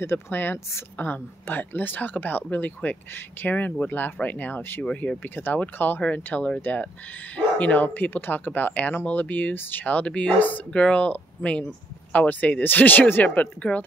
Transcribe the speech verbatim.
to the plants. Um, but let's talk about really quick. Karen would laugh right now if she were here, because I would call her and tell her that, you know, people talk about animal abuse, child abuse. Girl, I mean, I would say this if she was here, but girl,